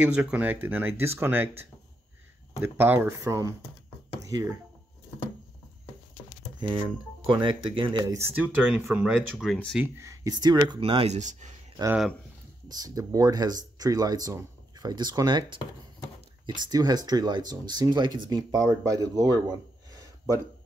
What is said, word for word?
cables are connected and I disconnect the power from here and connect again, yeah, it's still turning from red to green. See, it still recognizes. Uh, see, the board has three lights on. If I disconnect, it still has three lights on. It seems like it's being powered by the lower one, but